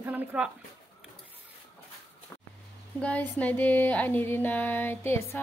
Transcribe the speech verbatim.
Thằng nào micro guys này đây anh đi này tết